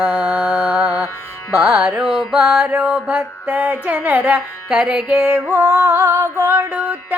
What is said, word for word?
ಬಾರೋ ಬಾರೋ ಭಕ್ತ ಜನರ ಕರೆಗೆ ಹೋಗೊಡುತ್ತ